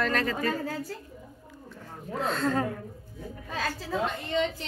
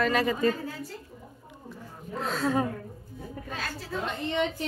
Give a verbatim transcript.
ना करते